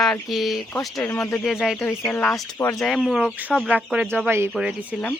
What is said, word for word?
আর কি কষ্টের মধ্যে দিয়ে যাইতে হয়েছে। লাস্ট পর্যায়ে মোরগ সব রাগ করে জবাই করে দিছিলাম।